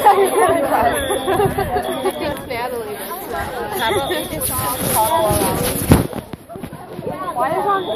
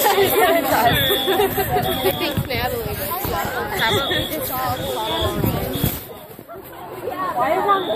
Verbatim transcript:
I think Natalie. Why is on